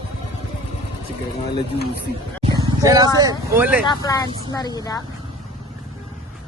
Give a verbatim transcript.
chicken നല്ല juicy plans അറിയില്ല